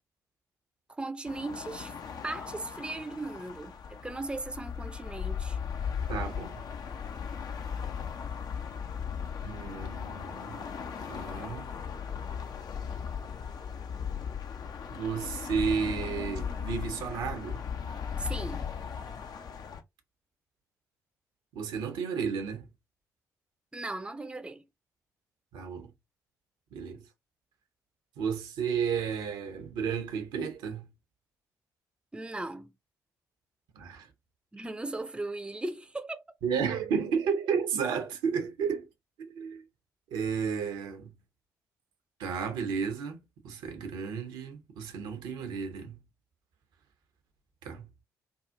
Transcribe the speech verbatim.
Continentes, partes frias do mundo. É porque eu não sei se é só um continente. Tá bom. Você vive só na água? Sim. Você não tem orelha, né? Não, não tenho orelha. Tá bom. Beleza. Você é branca e preta? Não. Ah. Eu não sou Willy. É, exato. É... Tá, beleza. Você é grande, você não tem orelha. Tá.